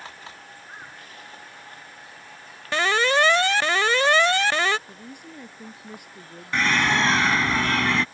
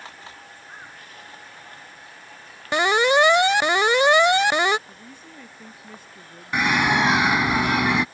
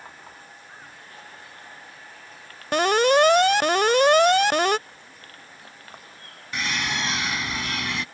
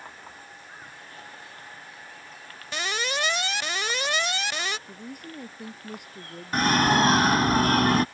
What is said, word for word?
Warum sind wir jetzt nicht lustig?